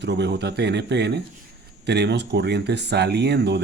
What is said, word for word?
nuestro B J T N P N, tenemos corriente saliendo